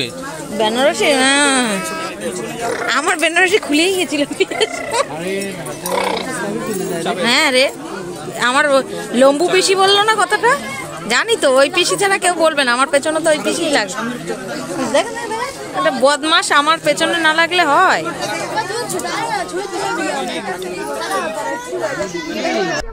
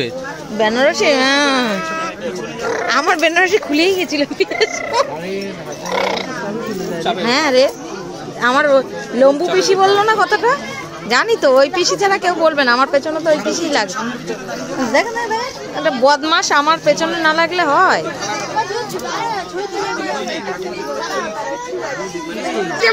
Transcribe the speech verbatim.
বেনারসি আমার বেনারসি খুলেই গেছিল হ্যাঁ রে আমার লম্বু পিসি বললো না কথাটা জানি তো ওই পিসি ছাড়া কেউ বলবে না আমার পেছনে তো ওই পিসি লাগবে দেখ না একটা বদমাস আমার পেছনে না লাগলে হয়